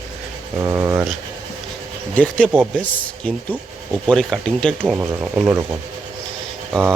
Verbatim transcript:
আর দেখতে পপবেস, কিন্তু ওপরে কাটিংটা একটু অন্যরকম অন্যরকম